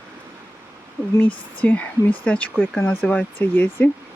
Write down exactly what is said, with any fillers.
в місті, містечку, яке називається Єзі.